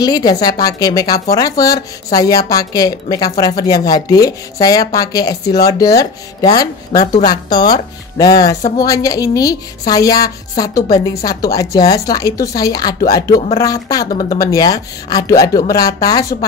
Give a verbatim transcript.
dan saya pakai Makeup Forever, saya pakai Makeup Forever yang H D, saya pakai Estee Lauder dan Naturactor. Nah, semuanya ini saya satu banding satu aja. Setelah itu saya aduk-aduk merata teman-teman ya, aduk-aduk merata supaya